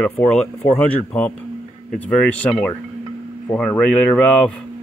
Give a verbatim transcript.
A four hundred pump, it's very similar. four hundred regulator valve,